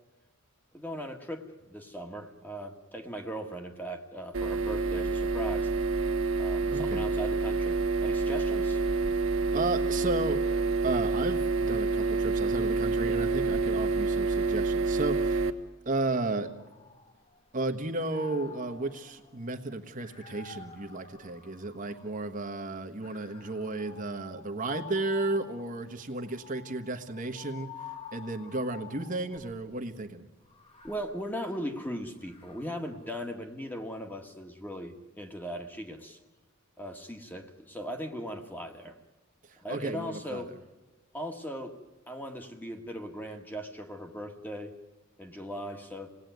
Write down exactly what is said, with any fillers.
We're going on a trip this summer, uh, taking my girlfriend, in fact, uh, for her birthday as a surprise. Uh, something outside the country. Any suggestions? Uh, so, uh, I've done a couple trips outside of the country, and I think I can offer you some suggestions. So, uh, uh, do you know uh, which method of transportation you'd like to take? Is it like more of a, you want to enjoy the, the ride there, or just you want to get straight to your destination and then go around and do things, or what are you thinking? Well, we're not really cruise people. We haven't done it, but neither one of us is really into that, and she gets uh, seasick. So I think we want to fly there. Okay, and also, also, I want this to be a bit of a grand gesture for her birthday in July, so